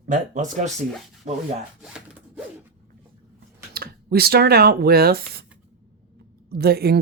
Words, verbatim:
But let's go see what we got. We start out with the